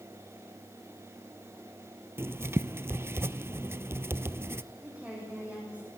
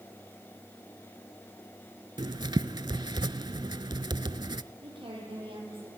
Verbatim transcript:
We carried Marianne's